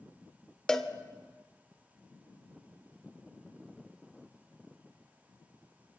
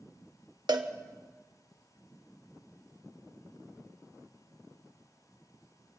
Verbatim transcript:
(no speech)